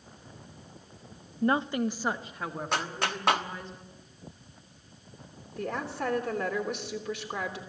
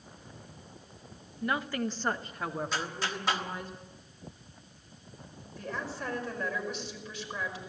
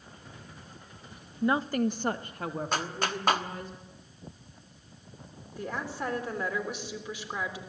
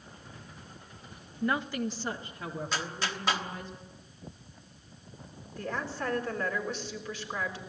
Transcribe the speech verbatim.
Nothing such, however, was in the horizon. The outside of the letter was superscribed